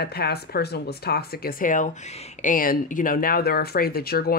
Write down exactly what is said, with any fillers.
past person was toxic as hell, and you know now they're afraid that you're going